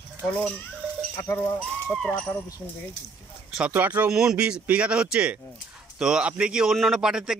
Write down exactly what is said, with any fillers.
ফলন আঠারো সতেরো আঠারো বিশ মন থেকে সতেরো আঠারো মন বিঘাতে হচ্ছে। তো আপনি কি অন্যান্য পাটের থেকে